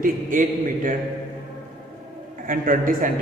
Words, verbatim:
eight meter and twenty centimeter.